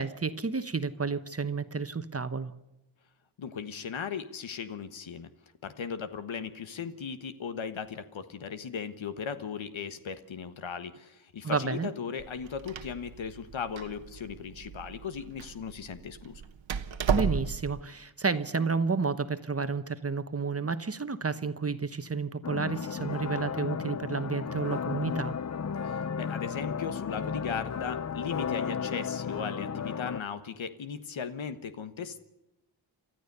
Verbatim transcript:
E chi decide quali opzioni mettere sul tavolo? Dunque, gli scenari si scelgono insieme, partendo da problemi più sentiti o dai dati raccolti da residenti, operatori e esperti neutrali. Il Va bene? facilitatore aiuta tutti a mettere sul tavolo le opzioni principali, così nessuno si sente escluso. Benissimo. Sai, mi sembra un buon modo per trovare un terreno comune, ma ci sono casi in cui decisioni impopolari si sono rivelate utili per l'ambiente o la comunità? Beh, ad esempio, sul lago di Garda, limiti agli accessi o alle attività nautiche inizialmente contestati